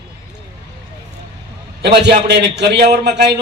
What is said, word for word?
એમાંથી આપણે એને કરિયાવરમાં કાંઈ